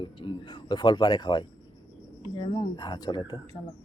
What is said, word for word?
ওই ফল পারে খাওয়াই। হ্যাঁ চলো তো। চলো।